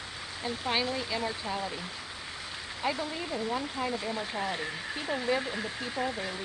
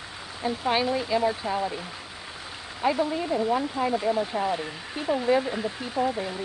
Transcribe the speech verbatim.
And finally, immortality. I believe in one kind of immortality. People live in the people they lead.